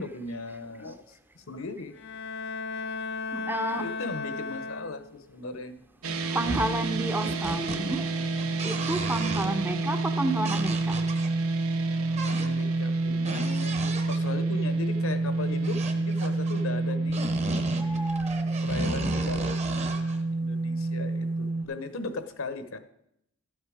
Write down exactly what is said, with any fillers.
punya sendiri. Uh, itu yang bikin masalah sih sebenarnya. Pangkalan di Australia ini itu pangkalan mereka apa pangkalan Amerika? Amerika punya, Australia punya. Jadi kayak kapal itu mungkin salah satu udah ada di perairan Indonesia itu, dan itu dekat sekali kan.